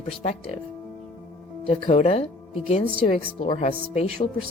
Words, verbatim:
perspective. Dakota begins to explore how spatial perception